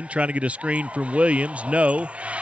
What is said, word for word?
Trying to get a screen from Williams. No.